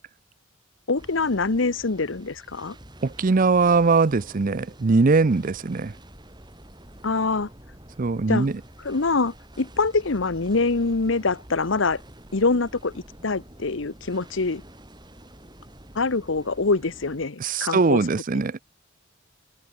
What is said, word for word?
沖縄何年住んでるんですか？沖縄はですね、にねんですね。ああ、そう、じゃあ、にねん。ふまあ、一般的にまあにねんめだったらまだいろんなとこ行きたいっていう気持ちある方が多いですよね、観光そうスポット。ですね。